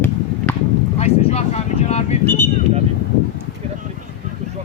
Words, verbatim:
Hai să joacă, ajunge la arbitru.